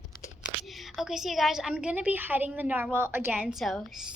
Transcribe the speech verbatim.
Okay, so you guys, I'm going to be hiding the narwhal again, so